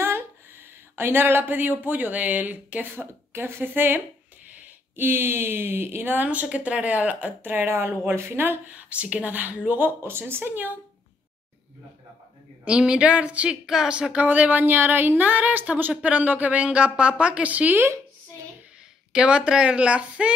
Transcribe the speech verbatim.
Ainara le ha pedido pollo del K F C y, y nada, no sé qué traerá, traerá luego al final. Así que nada, luego os enseño. Y mirad, chicas, acabo de bañar a Ainara. Estamos esperando a que venga papá, que sí, sí. Que va a traer la cena.